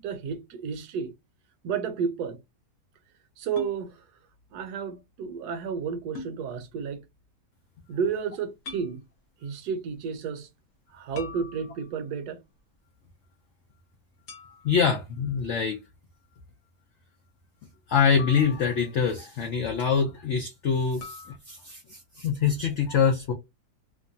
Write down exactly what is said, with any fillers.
the hit history, but the people. So I have to I have one question to ask you. Like, do you also think history teaches us how to treat people better? Yeah, like I believe that it does, and it allowed is to history teachers.